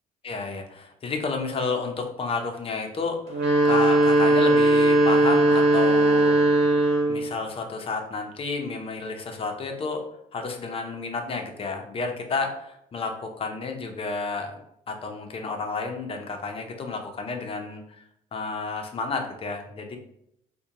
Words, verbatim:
Iya iya. Jadi kalau misal untuk pengaruhnya itu, Ka Kakaknya lebih paham atau misal suatu saat nanti memilih sesuatu itu harus dengan minatnya gitu ya, biar kita melakukannya juga atau mungkin orang lain dan Kakaknya gitu melakukannya dengan, eee, semangat gitu ya. Jadi